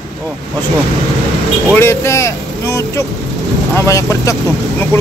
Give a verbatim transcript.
Oh, bosku. Kulitnya nyucuk. Ah, banyak bercak tuh.